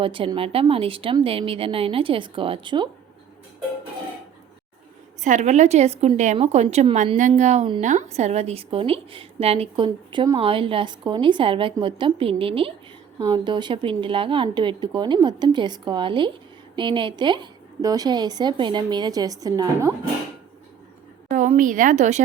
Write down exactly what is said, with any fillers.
వచ్చు అనమాట. మన ఇష్టం, దేని మీదనైనా చేసుకోవచ్చు. సర్వలో చేసుకుంటే ఏమో కొంచెం మందంగా ఉన్న సర్వ తీసుకొని దానికి కొంచెం ఆయిల్ రాసుకొని సర్వకి మొత్తం పిండిని దోశ పిండిలాగా అంటు పెట్టుకొని మొత్తం చేసుకోవాలి. నేనైతే దోశ వేసే పెనం మీద చేస్తున్నాను. స్టవ్ మీద దోశ